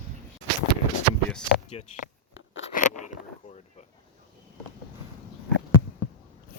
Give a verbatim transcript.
Okay, it's going to be a sketch way to record, but